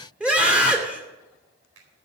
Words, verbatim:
(no speech)